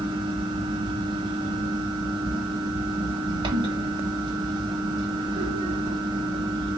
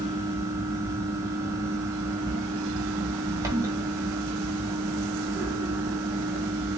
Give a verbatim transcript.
(no speech)